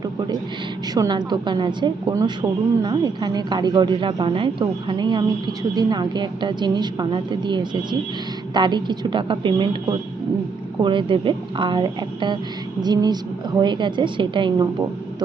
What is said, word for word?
করে সোনার দোকান আছে, কোনো শোরুম না, এখানে কারিগরিরা বানায়। তো ওখানেই আমি কিছুদিন আগে একটা জিনিস বানাতে দিয়ে এসেছি, তারই কিছু টাকা পেমেন্ট করে দেবে, আর একটা জিনিস হয়ে গেছে সেটাই নেবো। তো